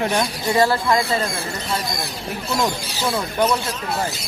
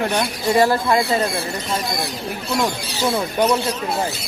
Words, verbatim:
এটা এটা হলো সাড়ে চার হাজার, এটা সাড়ে চার হাজার। কোনোর কোনোর ডবল ফ্যাক্টর ভাই।